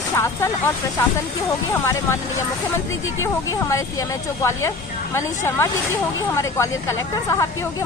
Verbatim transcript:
शासन और प्रशासन की होगी, हमारे माननीय मुख्यमंत्री जी की होगी, हमारे C M H O Gwalior Manish Sharma ji की होगी, हमारे ग्वालियर कलेक्टर साहब की होगी।